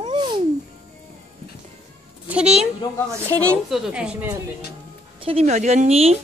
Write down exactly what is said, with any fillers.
음. 체림? 체림? 없어져. 조심해야 돼. 체림이 어디 갔니?